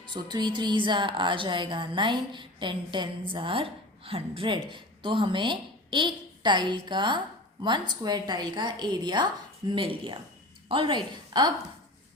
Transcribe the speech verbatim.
So three threes आ जाएगा nine, ten tense are hundred. तो हमें एक टाइल का, वन स्क्वायर टाइल का एरिया मिल गया। ऑल राइट, अब